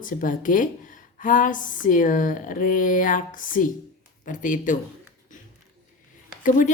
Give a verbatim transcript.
sebagai hasil reaksi. Seperti itu. Kemudian